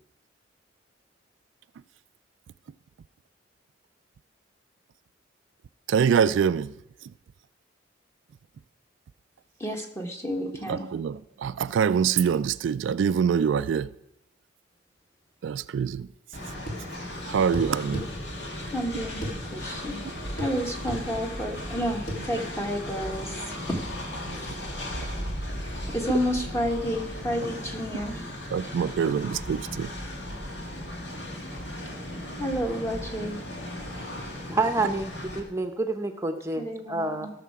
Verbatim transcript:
Can you guys hear me? Yes, Coach Jay, we I, can. I, I can't even see you on the stage. I didn't even know you were here. That's crazy. How are you, Annie? I'm doing good, Coach Jay. I was from Powerful. No, take five hours. It's almost Friday, Friday Junior. I come up here on the stage too. Hello, Raji. Hi, honey. Good evening. Good evening, Coach Jay. Uh,